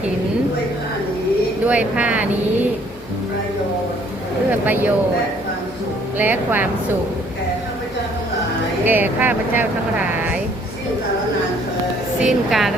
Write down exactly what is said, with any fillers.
หินด้วยผ้านี้เพื่อประโยชน์และความสุขแก่ข้าพเจ้าทั้งหลายสิ้นกาล